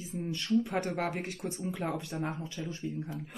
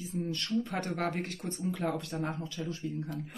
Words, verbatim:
diesen Schub hatte, war wirklich kurz unklar, ob ich danach noch Cello spielen kann.